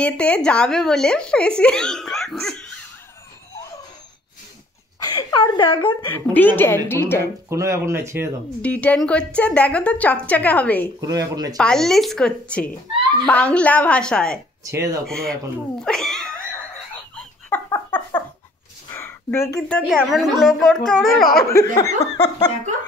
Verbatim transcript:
এতে যাবে বলে ফেসিয়াল আর দেখো ডিটেন ডিটেন কোনো ব্যাপার না, ছেড়ে দাও। ডিটেন করছে, দেখো তো চকচকে হবে, কোনো ব্যাপার না, পালিশ করছে বাংলা ভাষায়, ছেড়ে দাও, কোনো ব্যাপার না। দেখি তো কেমন গ্লো করতে হবে।